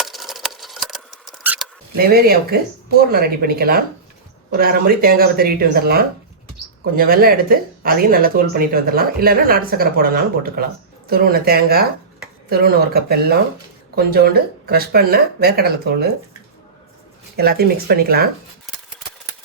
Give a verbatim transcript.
லெவேரியாவுக்கு பூர்ணம் ready பண்ணிக்கலாம். ஒரு அரை முறை தேங்காவை திருவிட்டு வந்துடலாம். கொஞ்சம் வெல்லம் எடுத்து அதையும் நல்லா தூள் பண்ணிட்டு வந்துடலாம். இல்லைன்னா நாட்டு சக்கரை போடலாம்னு போட்டுக்கலாம். துருவின தேங்காய், துருவின ஒரு கப் வெல்லம், கொஞ்சோண்டு க்ரஷ் பண்ண வேர்க்கடலை தூள் எல்லாத்தையும் மிக்ஸ் பண்ணிக்கலாம்.